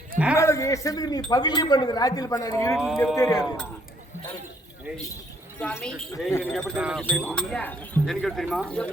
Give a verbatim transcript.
இஷ்டத்துக்கு நீ பகல்லே பண்ணுது, ராத்திரி பண்ணாது, இருட்டு தெரியாது. சுவாமி எனக்கு எப்படி தெரியுமா? எனக்கு எப்படி தெரியுமா?